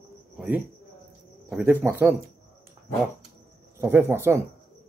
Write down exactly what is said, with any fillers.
Aí. Tá vendo aí fumaçando? Ó. Estão vendo fumaçando?